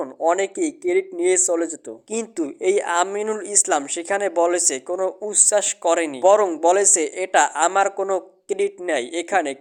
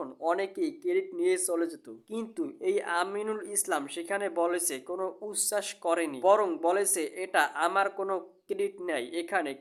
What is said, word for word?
অনেকেই ক্রেডিট নিয়ে চলে যেত, কিন্তু এই আমিনুল ইসলাম সেখানে বলেছে কোনো উচ্ছ্বাস করেনি, বরং বলেছে এটা আমার কোনো ক্রেডিট নাই, এখানে